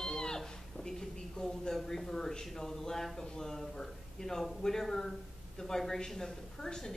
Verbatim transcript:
or it could be gold the reverse, you know, the lack of love, or, you know, whatever the vibration of the person